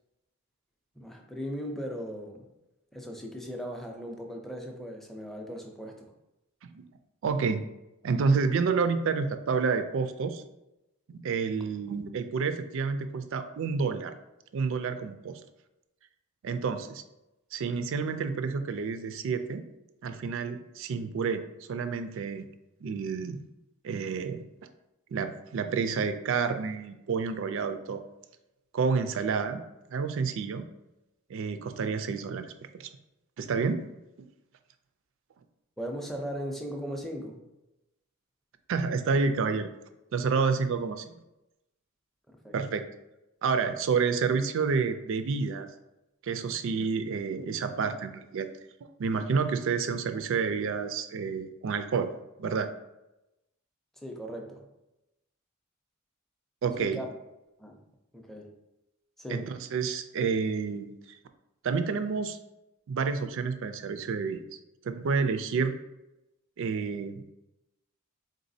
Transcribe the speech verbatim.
más premium, pero eso sí quisiera bajarle un poco el precio, pues se me va el presupuesto. Ok, entonces viéndolo ahorita en nuestra tabla de costos, el, el puré efectivamente cuesta un dólar, un dólar como costo. Entonces, si inicialmente el precio que le di es de siete, al final sin puré, solamente el, eh, la, la presa de carne, el pollo enrollado y todo, con ensalada, algo sencillo, eh, costaría seis dólares por persona. ¿Está bien? ¿Podemos cerrar en cinco coma cinco? Está bien, caballero. Lo cerrado de cinco coma cinco. Perfecto. Perfecto. Ahora, sobre el servicio de bebidas, que eso sí eh, es aparte en realidad. Me imagino que ustedes sean un servicio de bebidas eh, con alcohol, ¿verdad? Sí, correcto. Ok, Sí, claro. Ah, ok. Sí. entonces eh, también tenemos varias opciones para el servicio de bebidas. Usted puede elegir eh,